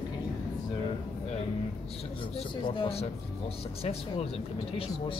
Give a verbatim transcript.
The, um, su the support was, was successful, the implementation was